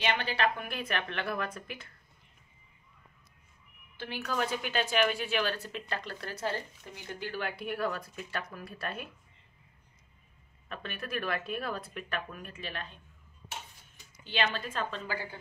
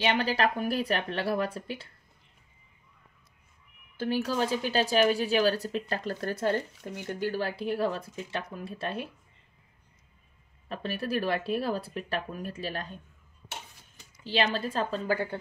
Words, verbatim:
यामध्ये टाकून घ्यायचं आहे आपल्याला गव्हाचं पीठ. तुम्ही गव्हाच्या पिठाच्या ऐवजी ज्वारीचं पीठ टाकलं तरी चालेल. तर मी इथे दीड वाटी हे गव्हाचं पीठ टाकून घेत आहे. आपण इथे दीड वाटी हे गव्हाचं पीठ टाकून घेतलेलं आहे. यामध्येच आपण बटाटा